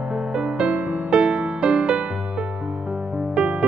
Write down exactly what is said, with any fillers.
(no speech)